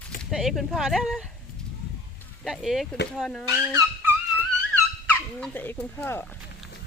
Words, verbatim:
จะเอคุณพ่อได้แล้วจะเอคุณพ่อน้อยจะเอคุณพ่อ